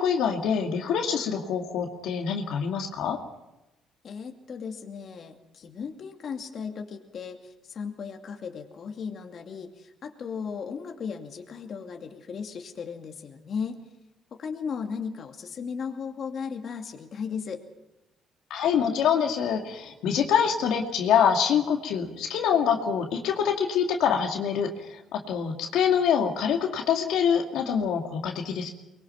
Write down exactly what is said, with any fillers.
以外でリフレッシュする方法って何かありますか？えーっとですね、気分転換したい時って散歩やカフェでコーヒー飲んだり、あと音楽や短い動画でリフレッシュしてるんですよね。他にも何かおすすめの方法があれば知りたいです。はい、もちろんです。短いストレッチや深呼吸、好きな音楽を一曲だけ聴いてから始める、あと机の上を軽く片付けるなども効果的です。